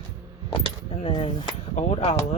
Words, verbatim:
And then Old Olive.